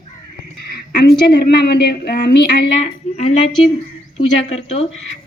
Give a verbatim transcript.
आमच्या धर्मामध्ये मी अल्ला अल्लाची पूजा करतो